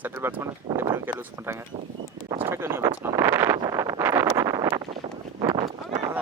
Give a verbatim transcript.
Settle batsman எப்படி wicket lose பண்ணுறாங்க. Strike new batsman